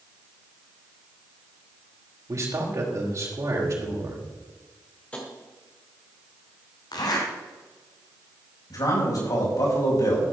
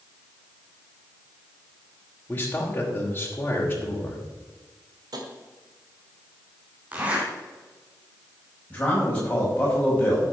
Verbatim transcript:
We stopped at the Squire's door. Drama was called Buffalo Bill.